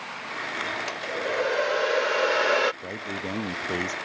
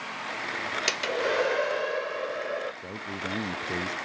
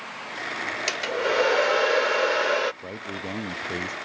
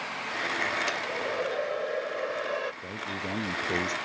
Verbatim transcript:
Great reading includes